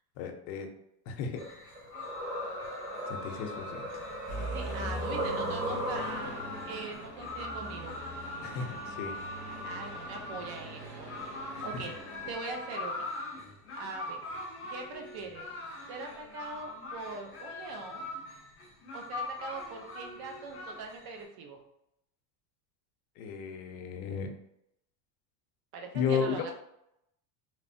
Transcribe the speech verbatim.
Eh, eh, ochenta y seis por ciento. Sí, ah, tú viste, no todo el mundo está, eh, no coincide conmigo. Sí. Ay, no me apoya en eso. Ok, te voy a hacer otra. A ver, ¿qué prefieres? ¿Ser atacado por un león o ser atacado por cien gatos totalmente agresivos? Eh, Parece que no yo, lo yo, hagas.